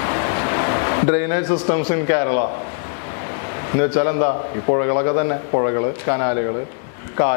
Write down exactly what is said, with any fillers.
Drainage systems in Kerala എന്ന് വെച്ചാൽ എന്താ? ഈ പുഴകളൊക്കെ തന്നെ, പുഴകൾ, കനാലുകൾ,